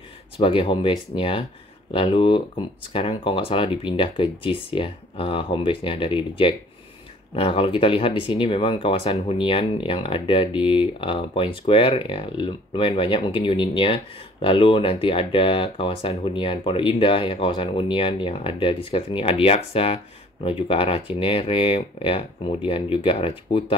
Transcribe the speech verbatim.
sebagai home base-nya. Lalu sekarang kalau nggak salah dipindah ke J I S ya, uh, home base-nya dari The Jack. Nah, kalau kita lihat di sini memang kawasan hunian yang ada di uh, Point Square ya lumayan banyak mungkin unitnya. Lalu nanti ada kawasan hunian Pondok Indah ya, kawasan hunian yang ada di sekitar ini Adiaksa, menuju ke arah Cinere ya, kemudian juga arah Ciputa.